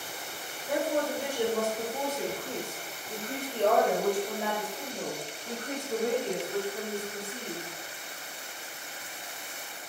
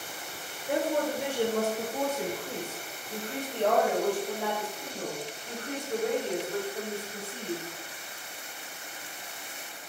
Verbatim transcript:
Therefore, division must perforce increase. Increase the order which from that is kindled. Increase the radius which from this proceeds.